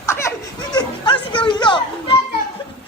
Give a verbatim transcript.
Ay, hindi! Ano si Garillo?